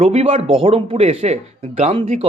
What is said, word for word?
রবিবার বহরমপুরে এসে গান্ধী